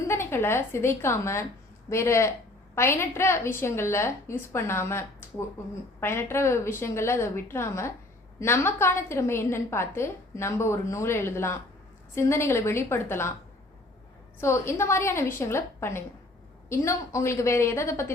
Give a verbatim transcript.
சிந்தனைகளை சிதைக்காம வேற பயனற்ற விஷயங்களில் யூஸ் பண்ணாமல் பயனற்ற விஷயங்களில் அதை விட்டுறாமல் நமக்கான திறமை என்னன்னு பார்த்து நம்ம ஒரு நூலை எழுதலாம், சிந்தனைகளை வெளிப்படுத்தலாம். ஸோ இந்த மாதிரியான விஷயங்களை பண்ணுங்கள். இன்னும் உங்களுக்கு வேறு எதை பற்றி